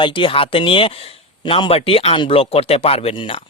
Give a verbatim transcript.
মোবাইলটি হাতে নিয়ে নাম্বারটি আনব্লক করতে পারবেন না।